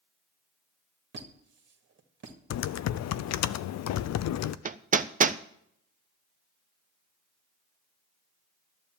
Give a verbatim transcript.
(no speech)